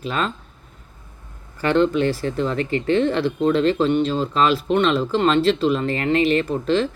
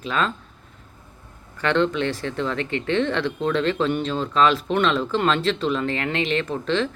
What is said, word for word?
கருவேப்பிலையை சேர்த்து வதக்கிட்டு அது கூடவே கொஞ்சம் ஒரு கால் ஸ்பூன் அளவுக்கு மஞ்சத்தூள் அந்த எண்ணெயிலே போட்டு